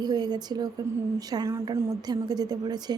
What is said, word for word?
হয়ে গেছিলো, সাড়ে নটার মধ্যে আমাকে যেতে বলেছে।